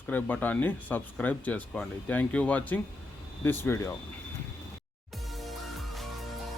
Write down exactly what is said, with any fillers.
Subscribe బటన్ని subscribe చేసుకోండి. Thank you watching this video.